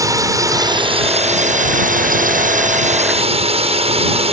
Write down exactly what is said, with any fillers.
(no speech)